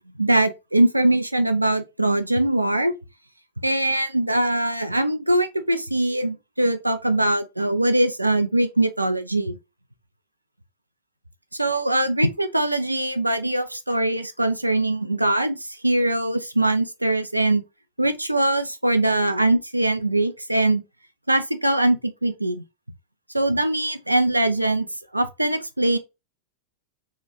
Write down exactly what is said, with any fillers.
that information about Trojan War. And uh, I'm going to proceed to talk about uh, what is uh, Greek mythology. So, uh, Greek mythology, body of stories concerning gods, heroes, monsters, and rituals for the ancient Greeks and classical antiquity. So, the myth and legends often explain